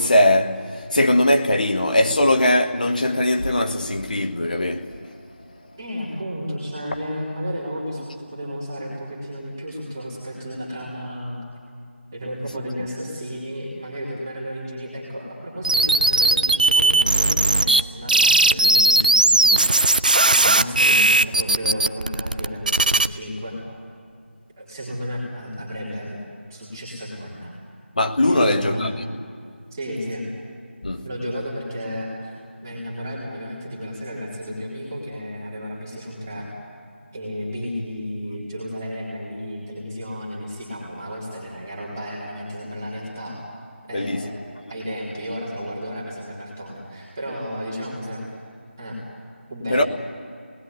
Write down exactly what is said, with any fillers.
sé, secondo me è carino, è solo che non c'entra niente con Assassin's Creed, capito? Sì, appunto, cioè, magari l'avevo visto se potevano usare un pochettino di più sotto l'aspetto della trama e delle proprio degli assassini, magari tornare all'origine. Ecco, a proposito di secondo me avrebbe successo ancora. Ma l'uno l'hai giocato? Sì, sì. Mm. L'ho giocato perché mi innamorai veramente di quella sera grazie al mio amico che aveva la PlayStation tre e vidi Gerusalemme, di televisione, e si cavolo, ma questa è una roba veramente per la realtà. Bellissimo. Eh, ai tempi, ora sto guardando una cosa da cartone. Però diciamo se... Eh, però...